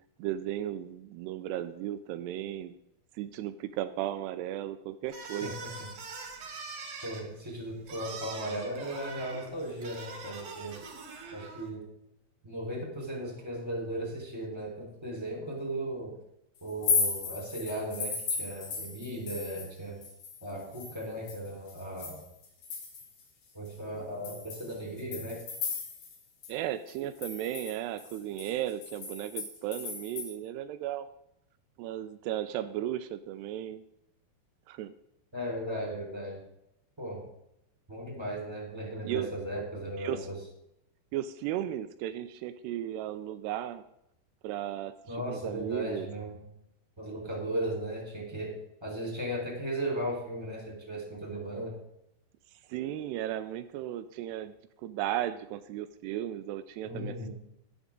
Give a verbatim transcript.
Desenho no Brasil também, Sítio no Pica-Pau Amarelo, qualquer coisa. É, Sítio do Pica-Pau Amarelo é uma nostalgia, né, cara? Porque acho que noventa por cento das crianças brasileiras assistiram, né? Tanto o desenho quanto do, o, a seriado, né? Que tinha bebida, tinha a Cuca, né? Que era a. Como é que fala? A Festa da Alegria, né? É, tinha também, é, a cozinheira, tinha boneca de pano, Minnie, era legal. Mas tinha, tinha bruxa também. É verdade, é verdade. Pô, bom demais, né? Lembrar E os, dessas épocas, lembrar e os, dessas. e os filmes que a gente tinha que alugar pra assistir com os Nossa, é verdade, amigos. né? As locadoras, né? Tinha que. Às vezes tinha até que reservar o filme, né? Se tivesse muita demanda. Sim, era muito. Tinha dificuldade de conseguir os filmes, ou tinha também Uhum.